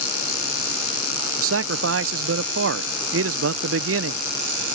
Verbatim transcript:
The sacrifice is but a part. It is but the beginning.